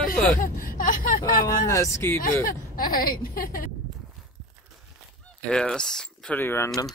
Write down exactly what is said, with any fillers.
I want that ski boot. Alright. Yeah, that's pretty random.